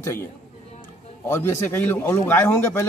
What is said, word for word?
चाहिए। और भी ऐसे कई लोग और लोग आए होंगे पहले।